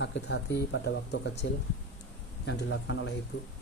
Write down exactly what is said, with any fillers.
sakit hati pada waktu kecil yang dilakukan oleh ibu.